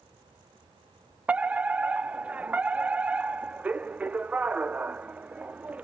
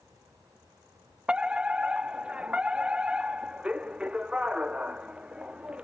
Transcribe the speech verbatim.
This is a fire alarm.